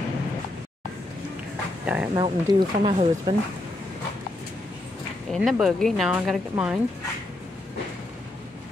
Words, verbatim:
Diet Mountain Dew for my husband. In the buggy. Now I gotta get mine.